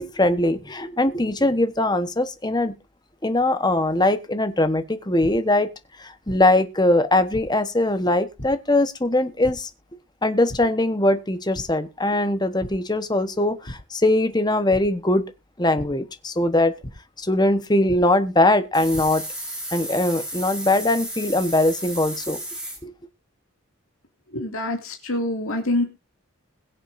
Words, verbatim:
friendly, and teacher give the answers in a in a uh, like in a dramatic way that like uh, every essay like that uh, student is understanding what teacher said, and the teachers also say it in a very good language so that student feel not bad and not and uh, not bad and feel embarrassing also. That's true. I think